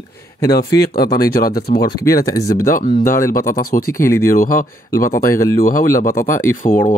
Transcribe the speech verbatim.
هنا فيق عطاني جرعه درت مغرف كبيره تاع الزبده من داري البطاطا صوتي كاين اللي يديروها البطاطا يغلوها ولا بطاطا يفوروها.